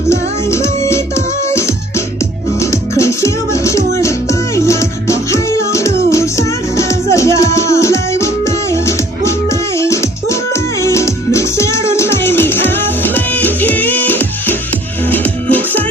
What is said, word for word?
เลยไม่ต้องใครชิวแบบชวนไปอยากบอกให้ลองดูสักสักอย่างพูดเลยว่าไม่ว่าไม่ว่าไม่หนุ่มเสื้อรุ่นใหม่ไม่อัพไม่พี